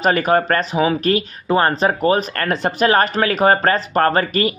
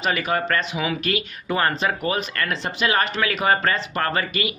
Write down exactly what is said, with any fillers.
तो लिखा हुआ है प्रेस होम की टू आंसर कॉल्स एंड सबसे लास्ट में लिखा हुआ है प्रेस पावर की